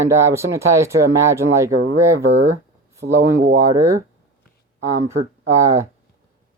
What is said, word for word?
And uh, I was hypnotized to imagine like a river, flowing water, um, per, uh,